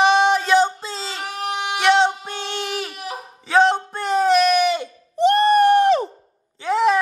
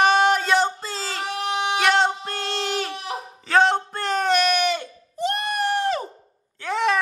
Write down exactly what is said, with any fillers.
Oh, Yopi! Yopi! Yopi!